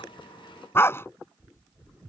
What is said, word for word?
(no speech)